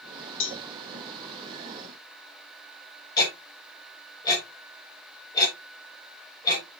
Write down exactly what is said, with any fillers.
(no speech)